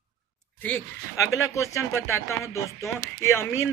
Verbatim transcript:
ठीक, अगला क्वेश्चन बताता हूं दोस्तों। ये अमीन